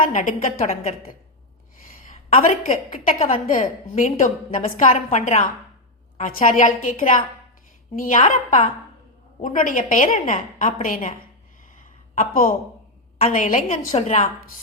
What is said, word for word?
நடுங்க தொடங்கிறது. அவருக்கு கிட்டக்க வந்து மீண்டும் நமஸ்காரம் பண்றா. ஆச்சாரியால் கேட்கிறா, நீ யாரப்பா, உன்னுடைய பெயர் என்ன அப்படின்னு. அப்போ அந்த இளைஞன் சொல்றா,